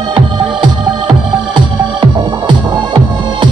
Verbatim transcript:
(no speech)